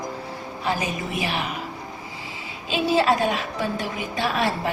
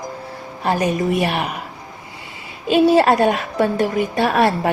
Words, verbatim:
Haleluya. Ini adalah penderitaan